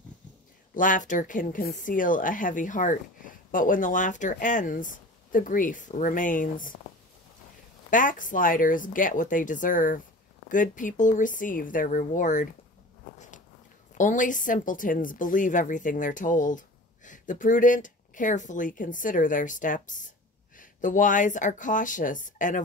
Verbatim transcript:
Laughter can conceal a heavy heart, but when the laughter ends, the grief remains. Backsliders get what they deserve. Good people receive their reward. Only simpletons believe everything they're told. The prudent carefully consider their steps. The wise are cautious and